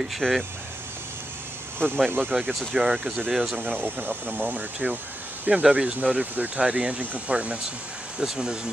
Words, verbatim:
shape. Hood might look like it's ajar because it is. I'm going to open it up in a moment or two. B M W is noted for their tidy engine compartments. This one is